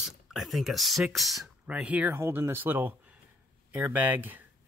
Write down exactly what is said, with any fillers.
I think a six right here holding this little airbag